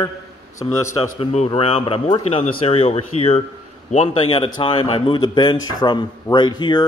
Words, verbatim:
Some of this stuff's been moved around, but I'm working on this area over here. One thing at a time. I moved the bench from right here